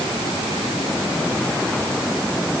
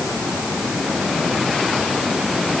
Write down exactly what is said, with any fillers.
(no speech)